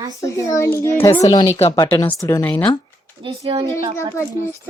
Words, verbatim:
తెస్సలోనిక పట్టణస్థుడునైనా